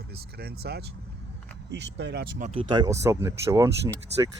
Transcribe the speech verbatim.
skręcać. I szperacz ma tutaj osobny przełącznik, cyk.